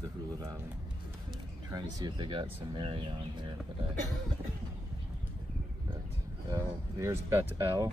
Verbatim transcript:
the Hula Valley. Trying to see if they got some Mary on here, but I. But, uh, there's Bet El.